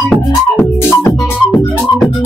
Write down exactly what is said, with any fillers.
(no speech)